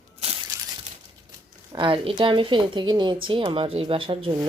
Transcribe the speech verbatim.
আর এটা আমি ফেনী থেকে নিয়েছি আমার এই বাসার জন্য।